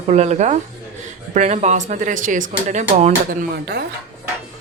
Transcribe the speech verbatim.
పుల్లలుగా ఎప్పుడైనా బాస్మతి రైస్ చేసుకుంటేనే బాగుంటుంది అనమాట.